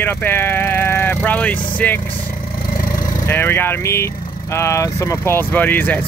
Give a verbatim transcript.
Get up at probably six, and we gotta meet uh, some of Paul's buddies at